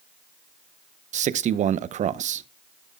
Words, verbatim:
sixty-one across.